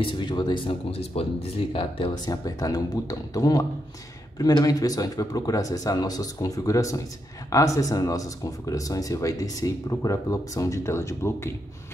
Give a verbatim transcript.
Nesse vídeo eu vou estar ensinando como vocês podem desligar a tela sem apertar nenhum botão. Então vamos lá. Primeiramente, pessoal, a gente vai procurar acessar nossas configurações. Acessando nossas configurações, você vai descer e procurar pela opção de tela de bloqueio.